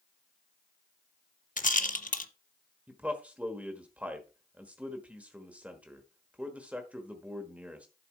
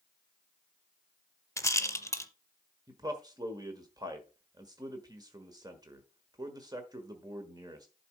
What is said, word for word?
He puffed slowly at his pipe and slid a piece from the center, toward the sector of the board nearest